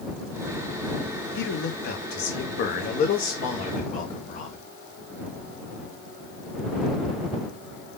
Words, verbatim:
Peter looked up to see a bird a little smaller than Welcome Robin.